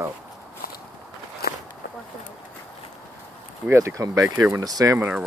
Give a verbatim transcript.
out. We have to come back here when the salmon are